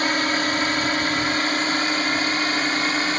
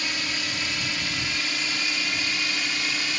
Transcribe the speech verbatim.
(no speech)